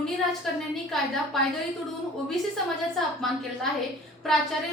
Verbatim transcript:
दोन्ही राजकारण्यांनी कायदा पायदळी तुडवून ओबीसी समाजाचा अपमान केला आहे. प्राचार्य